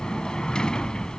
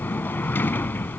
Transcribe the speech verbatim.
(no speech)